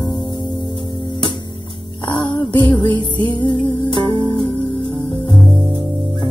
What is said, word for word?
I'll be with you.